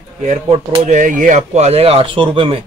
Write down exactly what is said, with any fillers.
Airport pro जो है ये आपको आ जाएगा आठ सौ रुपये में।